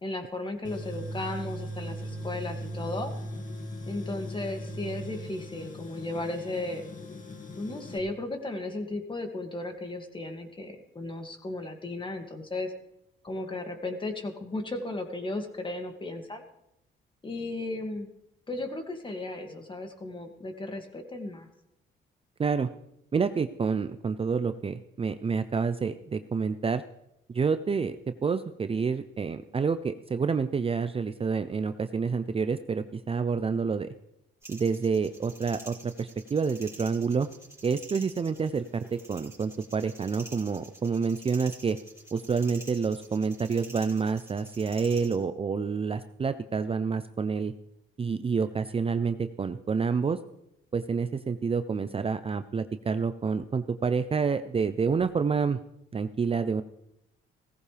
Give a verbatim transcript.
en la forma en que los educamos, hasta en las escuelas y todo. Entonces, sí es difícil como llevar ese, pues no sé, yo creo que también es el tipo de cultura que ellos tienen, que pues no es como latina, entonces como que de repente choco mucho con lo que ellos creen o piensan. Y pues yo creo que sería eso, ¿sabes? Como de que respeten más. Claro. Mira que con, con todo lo que me, me acabas de, de comentar, yo te, te puedo sugerir eh, algo que seguramente ya has realizado en, en ocasiones anteriores, pero quizá abordándolo de, desde otra, otra perspectiva, desde otro ángulo, que es precisamente acercarte con, con tu pareja, ¿no? Como, como mencionas que usualmente los comentarios van más hacia él o, o las pláticas van más con él y, y ocasionalmente con, con ambos, pues en ese sentido comenzar a, a platicarlo con, con tu pareja de, de una forma tranquila, de